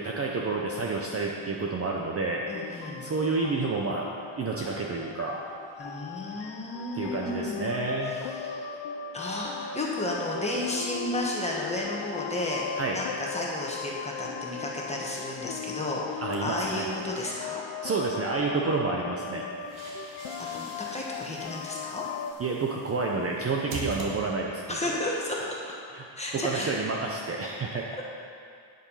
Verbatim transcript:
高いところで作業したいっていうこともあるので、そういう意味でもまあ命がけというかっていう感じですね。あ、よくあの電信柱の上の方でなんか作業している方って見かけたりするんですけど、ああいうことですか？そうですね、ああいうところもありますね。あの高いとこ平気なんですか？いえ、僕怖いので基本的には登らないです。他の人に任せて